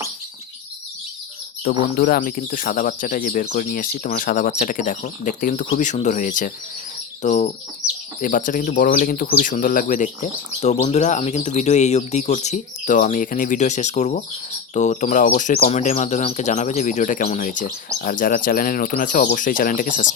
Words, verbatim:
তো বন্ধুরা আমি কিন্তু সাদা বাচ্চাটা যে বের করে নিয়ে এসেছি, তোমরা সাদা বাচ্চাটাকে দেখো, দেখতে কিন্তু খুবই সুন্দর হয়েছে। তো এই বাচ্চাটা কিন্তু বড় হলে কিন্তু খুবই সুন্দর লাগবে দেখতে। তো বন্ধুরা আমি কিন্তু ভিডিও এই অবধি করছি, তো আমি এখানে ভিডিও শেষ করব। তো তোমরা অবশ্যই কমেন্টের মাধ্যমে আমাকে জানাবে যে ভিডিওটা কেমন হয়েছে, আর যারা চ্যানেলে নতুন আছে অবশ্যই চ্যানেলটাকে সাবস্ক্রাইব